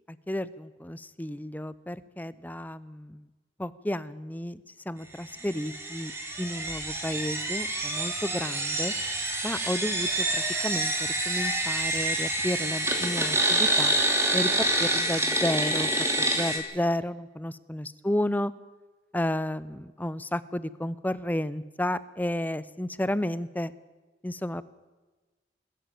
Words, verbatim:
a chiederti un consiglio perché da, mhmm, pochi anni ci siamo trasferiti in un nuovo paese, è molto grande, ma ho dovuto praticamente ricominciare, riaprire la mia attività e ripartire da zero, proprio zero, zero, non conosco nessuno, ehm, ho un sacco di concorrenza e sinceramente, insomma